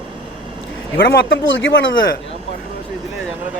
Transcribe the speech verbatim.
ഇവിടെ മൊത്തം പുതുക്കി പണിത്.